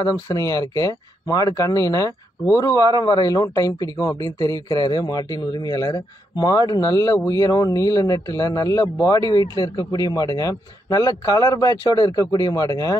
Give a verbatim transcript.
மாதம் சினையாக இருக்குது. மாடு கண்ணின ஒரு வாரம் வரையிலும் டைம் பிடிக்கும் அப்படின்னு தெரிவிக்கிறாரு மாட்டின் உரிமையாளர். மாடு நல்ல உயரம், நீல நெட்டில் நல்ல பாடி வெயிட்டில் இருக்கக்கூடிய மாடுங்க. நல்ல கலர் பேட்சோடு இருக்கக்கூடிய மாடுங்க.